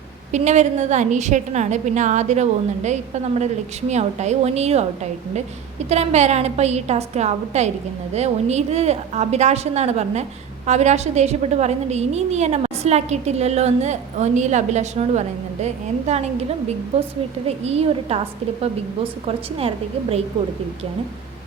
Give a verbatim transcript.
പിന്നെ വരുന്നത് അനീഷേട്ടനാണ്. പിന്നെ ആതിര പോകുന്നുണ്ട്. ഇപ്പം നമ്മുടെ ലക്ഷ്മി ഔട്ടായി, ഒനീലും ഔട്ടായിട്ടുണ്ട്. ഇത്രയും പേരാണ് ഇപ്പോൾ ഈ ടാസ്കിൽ ഔട്ടായിരിക്കുന്നത്. ഒനീൽ അഭിലാഷ് എന്നാണ് പറഞ്ഞത്. അഭിലാഷ് ദേഷ്യപ്പെട്ട് പറയുന്നുണ്ട്, ഇനി നീ എന്നെ മനസ്സിലാക്കിയിട്ടില്ലല്ലോ എന്ന് ഒനീൽ അഭിലാഷിനോട് പറയുന്നുണ്ട്. എന്താണെങ്കിലും ബിഗ് ബോസ് വീട്ടിൽ ഈ ഒരു ടാസ്കിൽ ഇപ്പോൾ ബിഗ് ബോസ് കുറച്ച് നേരത്തേക്ക് ബ്രേക്ക് കൊടുത്തിരിക്കുകയാണ്.